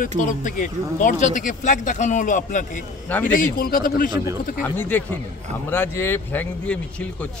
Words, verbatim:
তরফ থেকে দরজা থেকে ফ্ল্যাগ দেখানো হলো আপনাকে, এটা কি কলকাতা পুলিশের পক্ষ থেকে? আমি দেখিনি, আমরা যে ফ্ল্যাগ দিয়ে মিছিল করছি